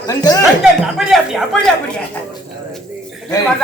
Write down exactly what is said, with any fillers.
அப்படி அப்படி அப்படி அப்படி